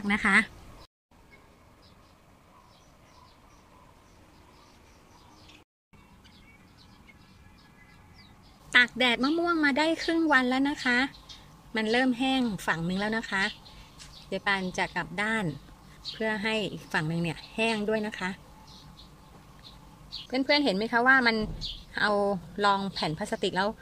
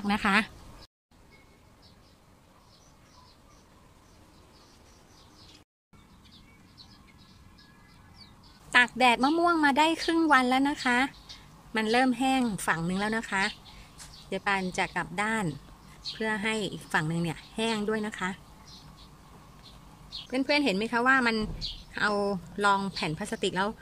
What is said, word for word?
นะคะตากแดดมะม่วงมาได้ครึ่งวันแล้วนะคะมันเริ่มแห้งฝั่งหนึ่งแล้วนะคะเดี๋ยวปานจะกลับด้านเพื่อให้อีกฝั่งหนึ่งเนี่ยแห้งด้วยนะคะเพื่อนๆเห็นไหมคะว่ามันเอารองแผ่นพลาสติกแล้ว